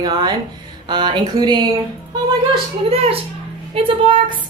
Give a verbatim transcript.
on, uh, including, oh my gosh, look at that. It's a box